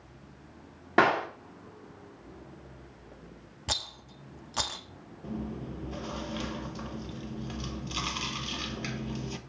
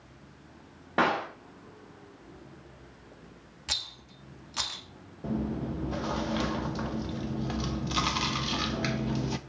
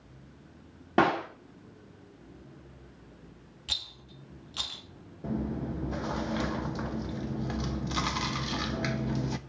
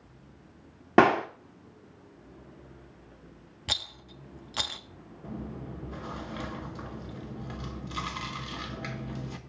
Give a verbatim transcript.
(no speech)